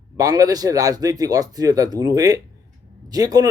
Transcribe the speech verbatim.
বাংলাদেশের রাজনৈতিক অস্থিরতা দূর হয়ে যে কোনো